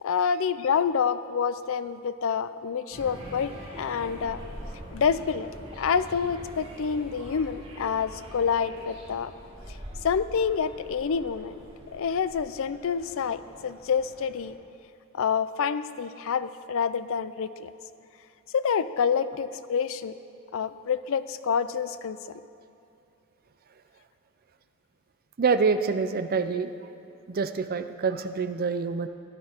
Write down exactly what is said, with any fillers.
Uh, the brown dog watched them with a mixture of worry and uh, disbelief, as though expecting the human as collide with uh, something at any moment. His gentle sigh suggested he uh, finds the habit rather than reckless. So their collective expression uh, reflects cordial concern. Their reaction is entirely justified considering the human